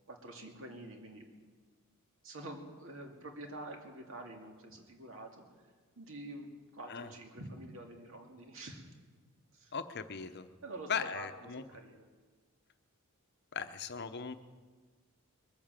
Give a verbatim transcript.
quattro cinque nidi, quindi sono eh, proprietari, proprietari in un senso figurato di quattro cinque ah. famiglioli di rondini. Ho capito. Beh, so, comunque... Beh, sono comunque